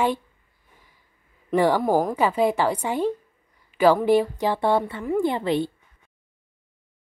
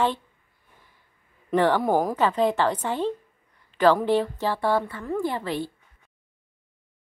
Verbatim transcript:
Nửa muỗng cà phê tỏi sấy, trộn đều cho tôm thấm gia vị.